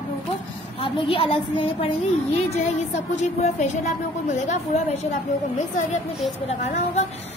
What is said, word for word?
लोगों को आप लोग ये अलग से लेने पड़ेंगे। ये जो है ये सब कुछ ही पूरा फेशियल आप लोगों को मिलेगा, पूरा फेशियल आप लोगों को मिक्स करके अपने फेस पे लगाना होगा।